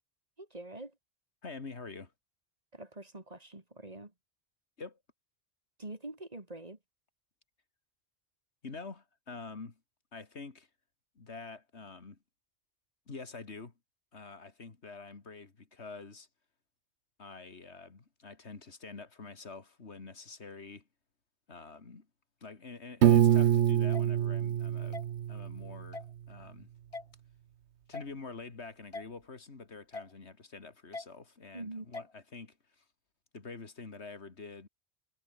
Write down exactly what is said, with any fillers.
Hey Jared, Hi, Emmy. How are you? got a personal question for you. Yep. Do you think that you're brave? You know, um, I think that um, yes, I do. Uh, I think that I'm brave because I uh, I tend to stand up for myself when necessary. Um, like, and, and and it's tough to do that whenever I'm I'm a I'm a more um, tend to be a more laid back and agreeable person. But there are times when you have to stand up for yourself. And Hmm. what I think the bravest thing that I ever did.